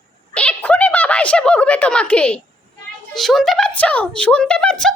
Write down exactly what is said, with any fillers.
এক্ষুনি বাবা এসে বকবে তোমাকে। শুনতে পাচ্ছ? শুনতে পাচ্ছ?